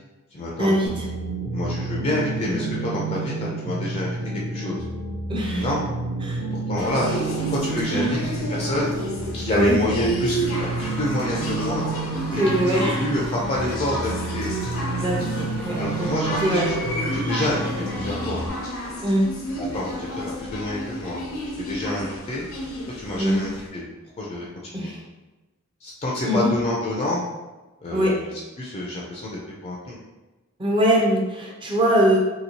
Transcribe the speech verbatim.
Tu m'attends? Invite. Moi, je veux bien inviter, mais est-ce que toi, dans ta vie, tu as tu m'as déjà invité quelque chose? Non? Pourtant, voilà, pourquoi tu veux que j'invite une personne qui a les Oui. moyens plus que qui a plus de moyens que moi et qui ne Ouais. lui fera pas l'effort d'inviter? Bah, du coup, ouais. Alors que moi, C'est j'en vrai. j'ai déjà invité plusieurs fois. Mmh. Encore, c'est-à-dire que tu as plus de moyens que moi. Je t'ai déjà invité, toi, tu m'as jamais Mmh. invité. Pourquoi je devrais continuer? S tant que c'est pas Mmh. donnant-donnant, heu, Oui. c'est plus, heu, j'ai l'impression d'être pris pour un con. Ouais, mais tu vois, heu